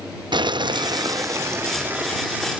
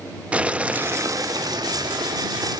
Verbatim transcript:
(no speech)